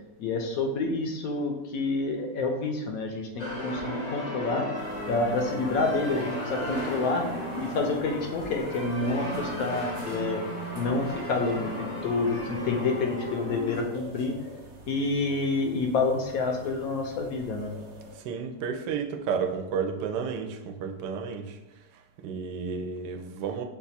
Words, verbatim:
E é sobre isso que é o vício, né? A gente tem que conseguir controlar, para se livrar dele, a gente precisa controlar e fazer o que a gente não quer, que é não apostar, que é não ficar lendo o tempo todo, que entender que a gente tem um dever a cumprir e, e balancear as coisas na nossa vida, né? Sim, perfeito, cara, eu concordo plenamente, concordo plenamente. E vamos